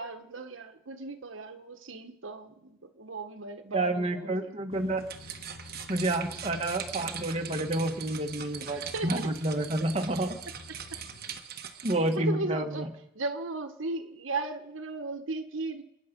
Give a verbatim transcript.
यार मतलब यार कुछ भी कहो यार, वो सीन तो वो भी बड़ा यार मैं करना मुझे आप आना पाँच होने पड़े थे वो फिल्म देखने के बाद, मतलब ऐसा था बहुत ही मतलब जब वो उसी यार बोलती है कि